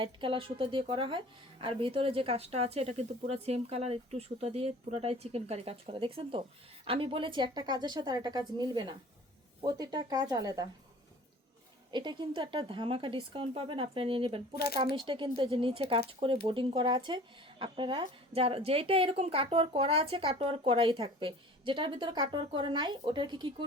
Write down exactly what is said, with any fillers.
Light colour সুতো দিয়ে করা হয়। আর ভিতরে যে কাজটা আছে এটা কিন্তু পুরো সেম কালার, একটু সুতো দিয়ে পুরোটাই চিকেন কারি কাজ করা। দেখছেন তো, আমি বলেছি একটা কাজের সাথে আর একটা কাজ মিলবে না, প্রতিটা কাজ আলাদা। এটা কিন্তু একটা ধামাকা ডিসকাউন্ট পাবেন, আপনারা নিয়ে নেবেন। পুরো কামিজটা কিন্তু এই যে নিচে কাজ করে বোর্ডিং করা আছে। আপনারা যার যেটা এরকম কাটওয়ার্ক করা আছে কাটওয়ার্ক করাই থাকবে, যেটার ভিতরে কাটওয়ার্ক করা নাই ওটাকে কী